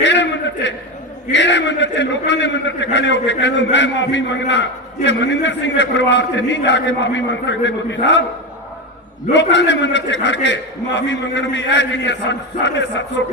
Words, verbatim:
खेल मंदिर से केड़े मंदिर से लोगों ने मंदिर से खड़े होकर कहते मैं माफी मांगना ये मनिंदर सिंह के परिवार से नहीं जाके माफी मांग सकते मोदी साहब लोगों ने मंदिर से खड़ के माफी मंगन भी है जी साढ़े सात सौ